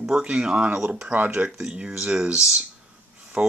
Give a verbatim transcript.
working on a little project that uses